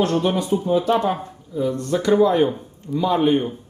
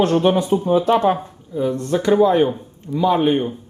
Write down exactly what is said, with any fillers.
Переходжу до наступного етапу. Закриваю марлею